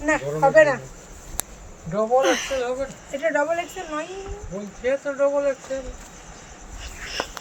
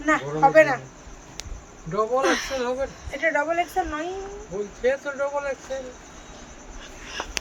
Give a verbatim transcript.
না হবে না ডবল এক্সেল হবে এটা ডবল এক্সেল নয় বলছে তো ডবল এক্সেল